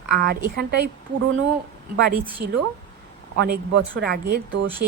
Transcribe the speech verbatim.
আর এখানটায় পুরনো বাড়ি ছিল অনেক বছর আগের, তো সেই